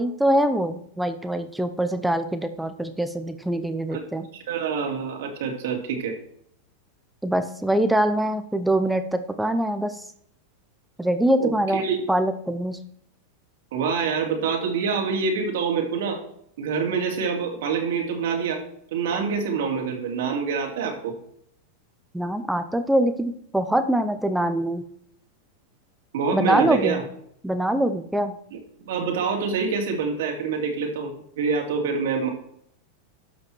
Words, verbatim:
तो है वो वाइट वाइट जो ऊपर से डाल के डेकोर करके ऐसे दिखने के लिए देते हैं। अच्छा अच्छा अच्छा, ठीक है। तो बस वही डालना है, फिर दो मिनट तक पकाना है बस। रेडी है तुम्हारा ओके। पालक पनीर। वाह यार, बता तो दिया। अब ये भी बताओ मेरे को ना, घर में जैसे अब पालक पनीर तो बना दिया, तो नान कैसे बनाऊं मैं घर में? नान वगैरह आता है आपको? नान आता तो है लेकिन बहुत मेहनत है नान में। बहुत बना मेहनत है लोगे? क्या? बना लोगे क्या? अब बताओ तो सही कैसे बनता है, फिर मैं देख लेता हूँ, फिर या तो फिर मैं